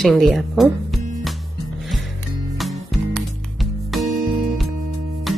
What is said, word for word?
the apple.